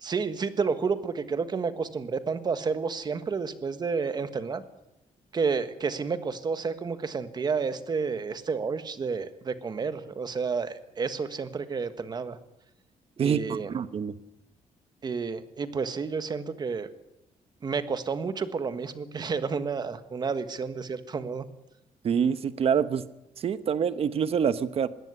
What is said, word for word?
Sí, sí, te lo juro porque creo que me acostumbré tanto a hacerlo siempre después de entrenar que, que sí me costó, o sea, como que sentía este, este urge de, de comer, o sea, eso siempre que entrenaba. Sí, Y, entiendo. y, y pues sí, yo siento que me costó mucho por lo mismo que era una, una adicción de cierto modo. Sí, sí, claro, pues sí, también, incluso el azúcar.